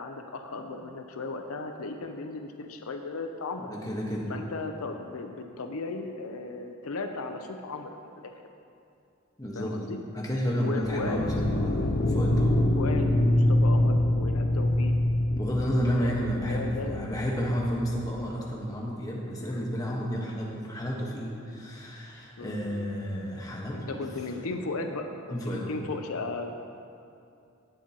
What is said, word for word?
عندك أخ أكبر منك شوية وقتها هتلاقيه كان بينزل يشتري الشرايط عمرو. ده كده كده. فأنت ط- ب- بالطبيعي آه، طلعت على صوت عمرو في الآخر. فاهم بالظبط. قصدي؟ هتلاقي شباب و- بتحب عمرو فؤاد بصراحة وفؤاد طبعا. فؤاد ومصطفى قمر وإيهاب توفيق. بغض النظر ان انا يعني أنا بحب ده بحب محمد فؤاد مصطفى قمر اكتر من عمرو دياب، بس انا بالنسبه لي عمرو دياب حلاوته حلاوته في ايه؟ مم. آه أنت حلاوته كنت من في تيم فؤاد بقى، تيم كنت من فؤاد. تيم فوق شقة.